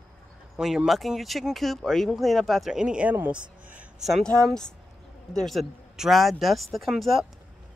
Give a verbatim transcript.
When you're mucking your chicken coop or even cleaning up after any animals, sometimes there's a dry dust that comes up.